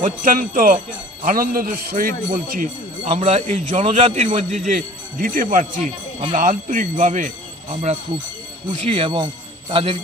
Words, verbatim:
অত্যন্ত আনন্দের সহিত বলছি আমরা এই জনজাতির মধ্যে যে দিতে পারছি আমরা আন্তরিকভাবে আমরা খুব খুশি এবং তাদের